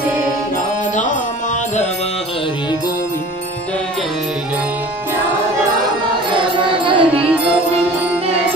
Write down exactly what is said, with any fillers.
Radha Madhav Hari Govind Jai Jai.